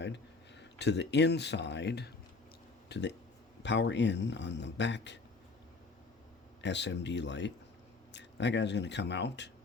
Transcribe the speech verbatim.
to the inside, to the power in on the back S M D light. That guy's going to come out